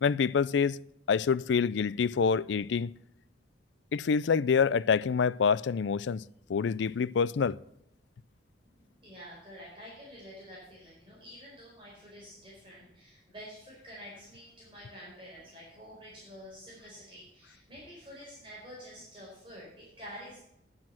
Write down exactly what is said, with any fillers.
When people says I should feel guilty for eating, it feels like they are attacking my past and emotions. Food is deeply personal. Yeah, correct. I can relate to that feeling. You know, even though my food is different, veg food connects me to my grandparents, like home rituals, simplicity. Maybe food is never just uh, food, it carries